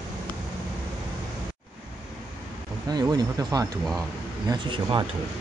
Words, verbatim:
我刚刚有问你会不会画图啊？你要去学画图。